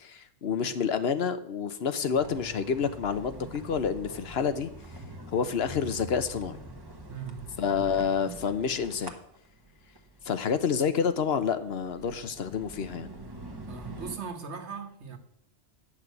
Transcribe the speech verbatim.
ومش من الامانه، وفي نفس الوقت مش هيجيب لك معلومات دقيقه، لان في الحاله دي هو في الاخر ذكاء اصطناعي. ف... فمش انسان. فالحاجات اللي زي كده طبعا لا، ما اقدرش استخدمه فيها يعني. اه بص، هو بصراحة يعني